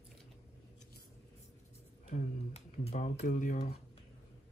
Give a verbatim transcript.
and Bautista